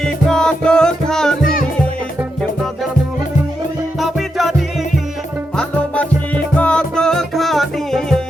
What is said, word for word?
কতখানি কেউ না জানো আমি জানি ভালোবাসি কতখানি